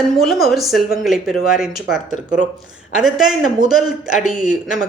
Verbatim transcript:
அதன் மூலம் அவர் செல்வங்களை பெறுவார் என்று பார்த்திருக்கிறோம். அதைத்தான் இந்த முதல் அடி நமக்கு